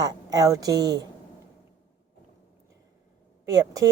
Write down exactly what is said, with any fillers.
แอล จี เปรียบเทียบ